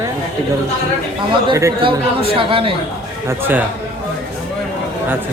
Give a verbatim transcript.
আমাদের কোথাও কোনো শাখা নেই। আচ্ছা আচ্ছা।